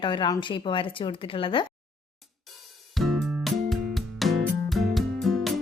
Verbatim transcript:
ഒരു round shape വരച്ചു കൊടുത്തിട്ടുള്ളത്.